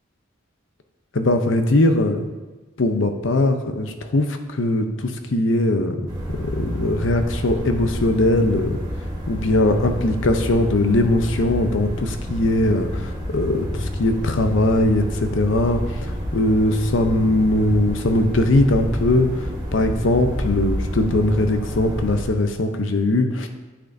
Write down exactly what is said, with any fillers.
Eh ben, à vrai dire, euh, pour ma part, je trouve que tout ce qui est euh, euh, réaction émotionnelle euh, ou bien implication de l'émotion dans tout ce qui est, euh, euh, tout ce qui est travail, et cetera, euh, ça me, ça me bride un peu. Par exemple, je te donnerai l'exemple assez récent que j'ai eu.